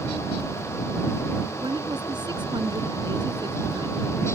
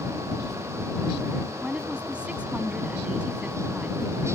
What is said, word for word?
When it was the six hundred eighty-fifth night,